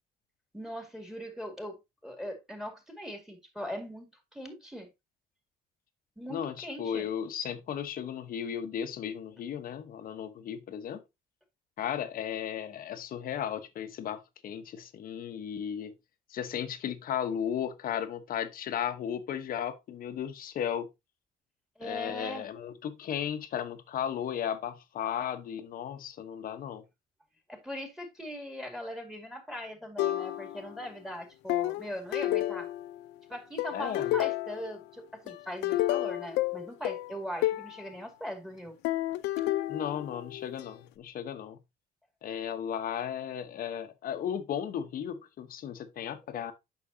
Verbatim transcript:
Nossa, juro que eu, eu, eu, eu não acostumei, assim, tipo, é muito quente. Muito Não, tipo, quente. eu sempre quando eu chego no Rio e eu desço mesmo no Rio, né? Lá no Novo Rio, por exemplo. Cara, é, é surreal, tipo, é esse bafo quente, assim, e você já sente aquele calor, cara, vontade de tirar a roupa já, porque, meu Deus do céu, é, É, é muito quente, cara, é muito calor, e é abafado, e nossa, não dá não. é por isso que a galera vive na praia também, né? Porque não deve dar, tipo, meu, eu não ia aguentar. Tipo, aqui em São Paulo não É, faz tanto, tipo, assim, faz muito calor, né? Mas não faz, eu acho que não chega nem aos pés do Rio. não, não, não chega não, não chega não. É, lá é, é- é- o bom do Rio, porque, assim, você tem a praia.